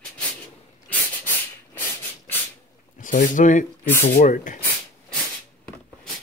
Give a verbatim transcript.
So let's do it, it to work.